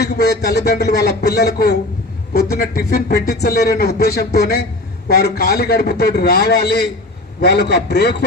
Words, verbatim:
పోయే తల్లిదండ్రులు వాళ్ళ పిల్లలకు పొద్దున్న టిఫిన్ పెట్టించలేరనే ఉద్దేశంతోనే వారు ఖాళీ గడుపుతో రావాలి, వాళ్ళకు ఆ బ్రేక్